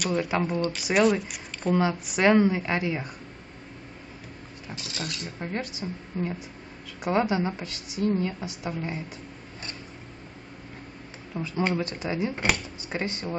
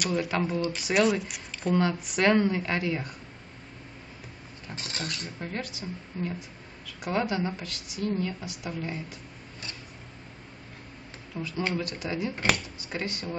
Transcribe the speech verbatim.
было, там был целый полноценный орех. Так, вот так же повертим. Нет, шоколада она почти не оставляет. Потому что, может быть, это один, скорее всего,